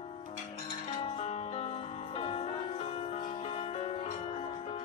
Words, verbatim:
(no speech)